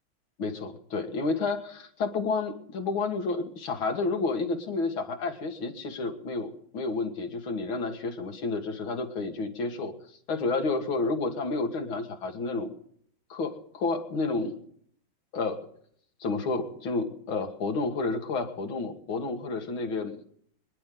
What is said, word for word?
没错，对，因为他他不光他不光就是说小孩子，如果一个聪明的小孩爱学习，其实没有没有问题，就是说你让他学什么新的知识，他都可以去接受。但主要就是说，如果他没有正常小孩子那种课课外那种呃怎么说这种呃活动，或者是课外活动活动，或者是那个